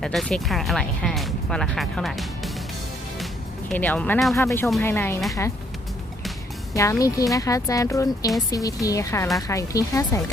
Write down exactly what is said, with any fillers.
เดี๋ยวจะเช็คทางอะไหล่ให้ว่าราคาเท่าไหร่โอเคเดี๋ยวมะนาวพาไปชมภายในนะคะย้ำอีกทีนะคะแจ๊สรุ่น เอส ซี วี ที ค่ะราคาอยู่ที่ ห้าแสน